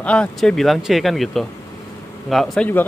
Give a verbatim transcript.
ah C bilang C kan gitu. Nggak, saya juga